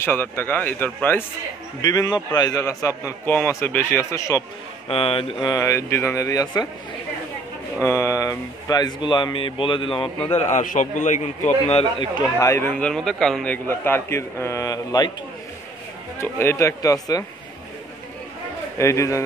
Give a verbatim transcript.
হাজার টাকা এটার প্রাইস। বিভিন্ন প্রাইজের আছে, আপনার কম আছে বেশি আছে, সব ডিজাইনেরই আছে। প্রাইসগুলো আমি বলে দিলাম আপনাদের, আর সবগুলোই কিন্তু আপনার একটু হাই রেঞ্জের মধ্যে, কারণ এগুলো টার্কির লাইট। তো এটা একটা আছে এই ডিজাইন।